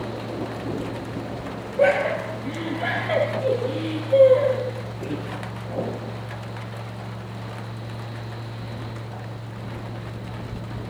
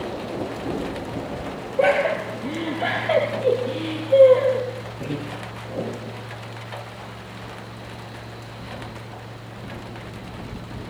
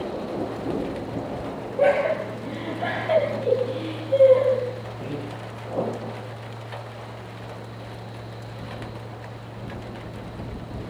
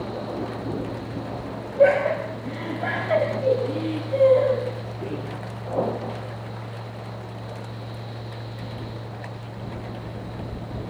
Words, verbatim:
(no speech)